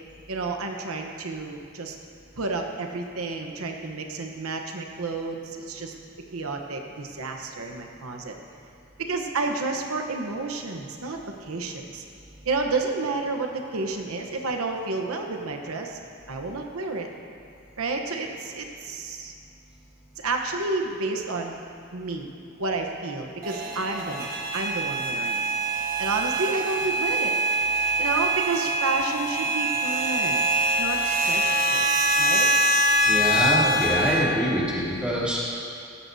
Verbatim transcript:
you know, I'm trying to just put up everything, trying to mix and match my clothes. It's just a chaotic disaster in my closet. Because I dress for emotions, not occasions. You know, it doesn't matter what the occasion is. If I don't feel well with my dress, I will not wear it, right? So it's it's it's actually based on me, what I feel, because I'm the one, I'm the one wearing it. And honestly, I don't regret it, you know, because fashion should be fun, not stressful, right? Yeah, okay, I agree with you because